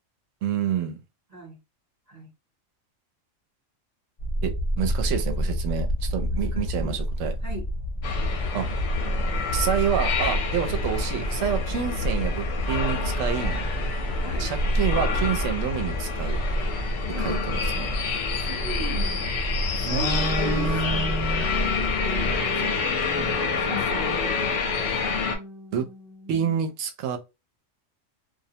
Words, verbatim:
うん。はい。はい。え、難しいですね、これ説明。ちょっと見、見ちゃいましょう、難しい。答え。はい。あ、負債は、あ、でもちょっと惜しい。負債は金銭や物品に使い、はい。借金は金銭のみに使うって書いてますね。そうなんだ。うーん。金銭のみに使う。金銭のみに使う。うー物ん。品に使